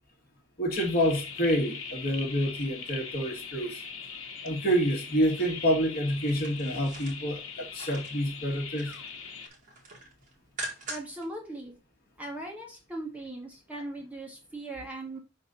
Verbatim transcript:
which involves prey availability and territory space. I'm curious, do you think public education can help people accept these predators? Absolutely. Awareness campaigns can reduce fear and